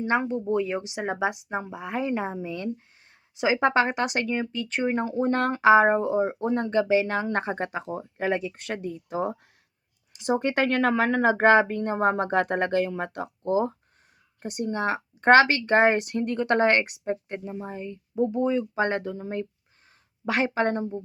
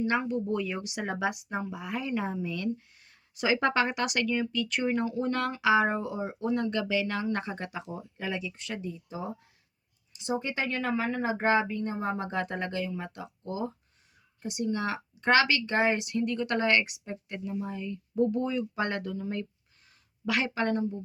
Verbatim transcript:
ng bubuyog sa labas ng bahay namin. So, ipapakita ko sa inyo yung picture ng unang araw or unang gabi ng nakagat ako. Lalagay ko siya dito. So, kita nyo naman na nagrabing namamaga talaga yung mata ko. Kasi nga, grabe guys, hindi ko talaga expected na may bubuyog pala doon, na may bahay pala ng bubuyog.